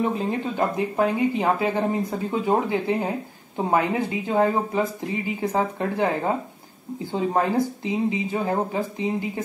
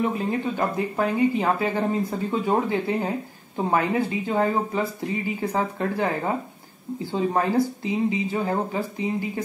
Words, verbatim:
लोग लेंगे तो आप देख पाएंगे कि यहाँ पे अगर हम इन सभी को जोड़ देते हैं तो माइनस डी जो है वो प्लस थ्री डी के साथ कट जाएगा, सॉरी माइनस तीन डी जो है वो प्लस तीन डी के